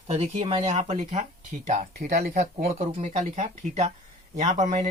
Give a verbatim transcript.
तो देखिए मैंने यहाँ पर लिखा थीटा, थीटा लिखा, कोण के रूप में क्या लिखा थीटा। यहाँ पर मैंने